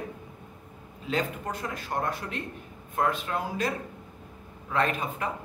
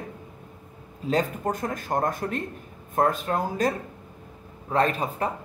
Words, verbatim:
left পোর্শনে সরাসরি first রাউন্ডের right হাফটা